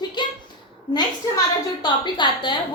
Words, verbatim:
ठीक है। नेक्स्ट हमारा जो टॉपिक आता है